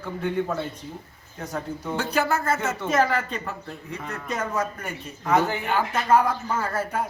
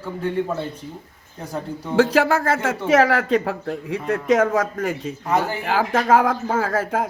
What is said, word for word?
रक्कम ढिली पडायची त्यासाठी तो भिक्षा मागायचा तेलाचे फक्त इथे तेल वाचण्याचे आमच्या गावात मागायचा